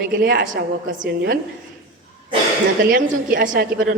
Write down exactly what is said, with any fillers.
Gele asha workers union na kaliang jong ki asha ki baron